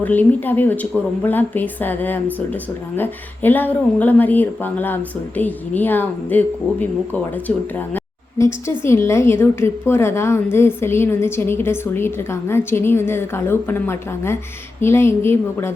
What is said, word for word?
ஒரு லிமிட்டாகவே வச்சுக்கோ, ரொம்பலாம் பேசாத அப்படின்னு சொல்லிட்டு சொல்கிறாங்க. எல்லாரும் உங்களை மாதிரியே இருப்பாங்களா அப்படின்னு சொல்லிட்டு இனியா வந்து கோபி மூக்கை உடச்சி விட்டுறாங்க. நெக்ஸ்ட்டு சீனில் ஏதோ ட்ரிப் போகிறதா வந்து செலியன் வந்து சென்னிக்கிட்ட சொல்லிகிட்டு இருக்காங்க. சென்னி வந்து அதுக்கு அலோவ் பண்ண மாட்டாங்க. நீலாம் எங்கேயும் போகக்கூடாது,